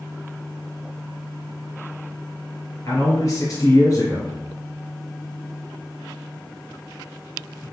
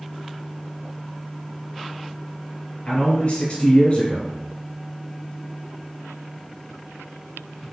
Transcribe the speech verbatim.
And only sixty years ago,